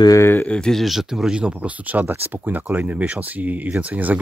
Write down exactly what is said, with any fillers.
wiedzieć, że tym rodzinom po prostu trzeba dać spokój na kolejny miesiąc i, i więcej nie zaglądać.